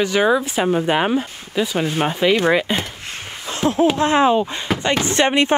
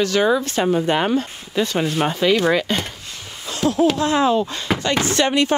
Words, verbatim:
Reserve some of them. This one is my favorite. Oh wow, it's like seventy-five